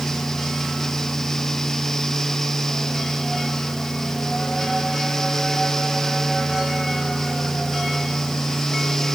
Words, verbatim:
(no speech)